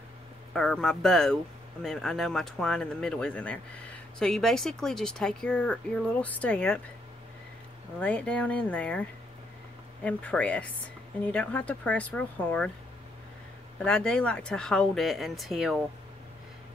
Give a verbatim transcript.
or my bow. I mean, I know my twine in the middle is in there. So you basically just take your, your little stamp, lay it down in there, and press. And you don't have to press real hard, but I do like to hold it until